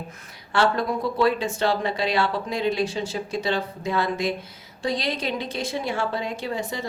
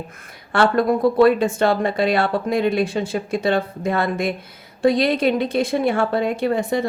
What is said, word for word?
आप लोगों को कोई डिस्टर्ब ना करे, आप अपने रिलेशनशिप की तरफ ध्यान दें। तो ये एक इंडिकेशन यहाँ पर है कि वैसे